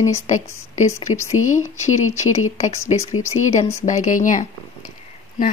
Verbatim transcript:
jenis teks deskripsi, ciri-ciri teks deskripsi, dan sebagainya. Nah,